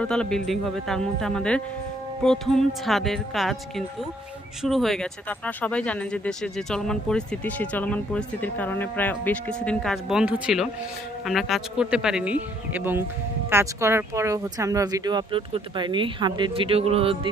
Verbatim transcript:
তলা বিল্ডিং হবে, তার মধ্যে আমাদের প্রথম ছাদের কাজ কিন্তু শুরু হয়ে গেছে। তো আপনারা সবাই জানেন যে দেশের যে চলমান পরিস্থিতি, সেই চলমান পরিস্থিতির কারণে প্রায় বেশ কিছুদিন কাজ বন্ধ ছিল, আমরা কাজ করতে পারিনি এবং কাজ করার পরেও হচ্ছে আমরা ভিডিও আপলোড করতে পারিনি, আপডেট ভিডিওগুলো